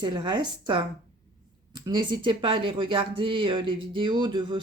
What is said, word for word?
c'est le reste. N'hésitez pas à aller regarder les vidéos de vos